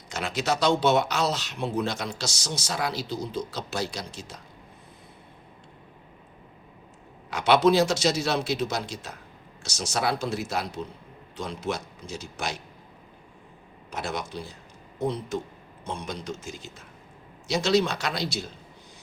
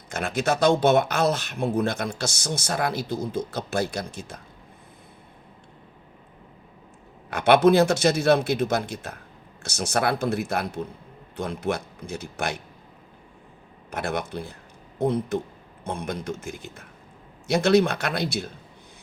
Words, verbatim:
Karena kita tahu bahwa Allah menggunakan kesengsaraan itu untuk kebaikan kita. Apapun yang terjadi dalam kehidupan kita, kesengsaraan penderitaan pun Tuhan buat menjadi baik pada waktunya untuk membentuk diri kita. Yang kelima, karena Injil.